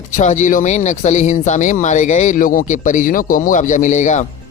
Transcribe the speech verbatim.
छह जिलों में नक्सली हिंसा में मारे गए लोगों के परिजनों को मुआवजा मिलेगा।